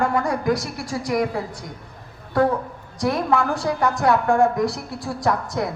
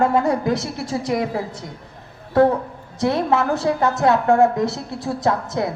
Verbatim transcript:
মনে হয় বেশি কিছু চেয়ে ফেলছি। তো যে মানুষের কাছে আপনারা বেশি কিছু চাচ্ছেন